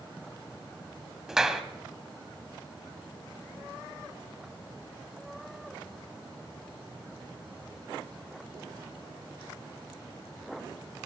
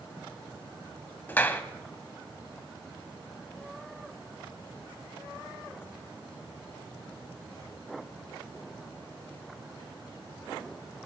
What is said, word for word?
(no speech)